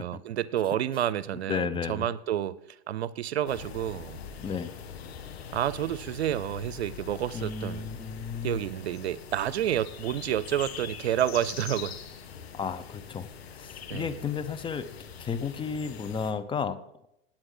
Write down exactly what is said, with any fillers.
어 근데 또 어린 마음에 저는 네네. 저만 또 안 먹기 싫어 가지고 네. "아 저도 주세요." 해서 이렇게 먹었었던 기억이 음. 있는데 근데 나중에 여 뭔지 여쭤봤더니 개라고 하시더라고요. 아 그렇죠. 이게 네. 근데 사실 개 개고기 문화가